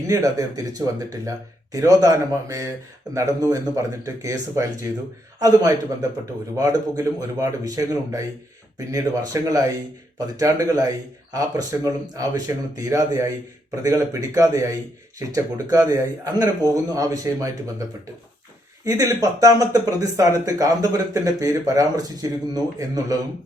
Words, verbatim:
പിന്നീട് അദ്ദേഹം തിരിച്ചു വന്നിട്ടില്ല. തിരോധാനം നടന്നു എന്ന് പറഞ്ഞിട്ട് കേസ് ഫയൽ ചെയ്തു. അതുമായിട്ട് ബന്ധപ്പെട്ട് ഒരുപാട് പുകലും ഒരുപാട് വിഷയങ്ങളും ഉണ്ടായി. പിന്നീട് വർഷങ്ങളായി, പതിറ്റാണ്ടുകളായി ആ പ്രശ്നങ്ങളും ആ വിഷയങ്ങളും തീരാതെയായി, പ്രതികളെ പിടിക്കാതെയായി, ശിക്ഷ കൊടുക്കാതെയായി, അങ്ങനെ പോകുന്നു ആ വിഷയവുമായിട്ട് ബന്ധപ്പെട്ട്. ഇതിൽ പത്താമത്തെ പ്രതിസ്ഥാനത്ത് കാന്തപുരത്തിന്റെ പേര് പരാമർശിച്ചിരിക്കുന്നു എന്നുള്ളതും